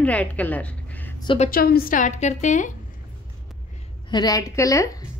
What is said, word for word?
Red colour. सो बच्चों हम start करते हैं। Red colour,